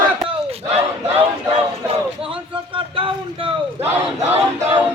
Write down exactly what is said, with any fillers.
down down down down Mohan Sarkar down down down down down